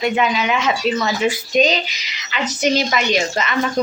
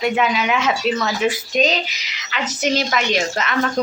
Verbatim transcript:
सबैजनालाई happy mother's day. आज चाहिँ नेपालीहरूको आमाको